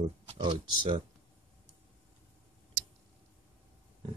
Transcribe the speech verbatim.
Oh, it's uh